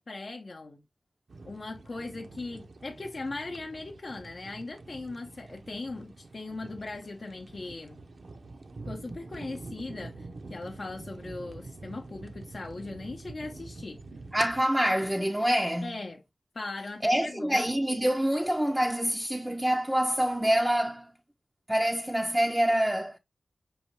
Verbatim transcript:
pregam uma coisa que. É porque assim, a maioria é americana, né? Ainda tem uma, tem, um- tem uma do Brasil também que ficou super conhecida, que ela fala sobre o sistema público de saúde, eu nem cheguei a assistir. Ah, com a Marjorie, não é? É, falaram até que é Essa boa. daí me deu muita vontade de assistir, porque a atuação dela parece que na série era